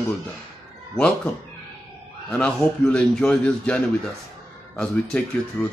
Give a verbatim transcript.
Down. Welcome, and I hope you'll enjoy this journey with us as we take you through